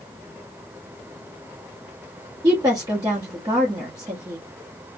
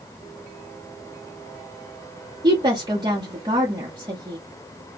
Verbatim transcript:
"You'd best go down to the gardener," said he.